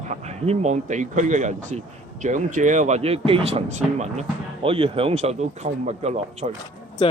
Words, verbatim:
希望地區嘅人士、長者啊或者基層市民咧，可以享受到購物嘅樂趣。即係